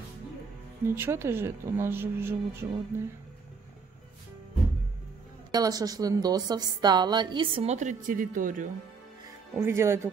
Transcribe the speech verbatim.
Ничего ты же, у нас же живут животные. Ела шашлындоса, встала и смотрит территорию. Увидела эту